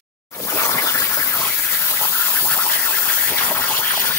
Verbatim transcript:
(no speech)